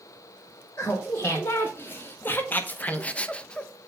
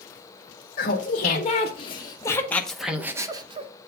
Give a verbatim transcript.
Oh, yeah, that, that that's fun.